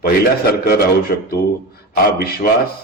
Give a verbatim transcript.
पहिल्यासारखं राहू शकतो हा विश्वास